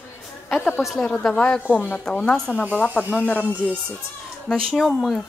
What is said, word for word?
Это послеродовая комната. У нас она была под номером десять. Начнем мы